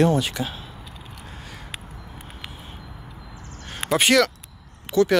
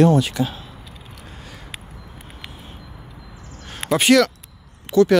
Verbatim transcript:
Елочка. Вообще, копия